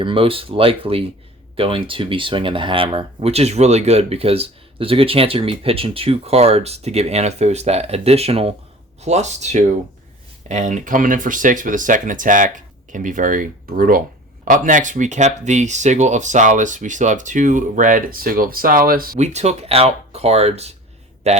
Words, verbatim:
you're most likely going to be swinging the hammer, which is really good because there's a good chance you're going to be pitching two cards to give Anothos that additional plus two, and coming in for six with a second attack can be very brutal. Up next, we kept the Sigil of Solace. We still have two red Sigil of Solace. We took out cards that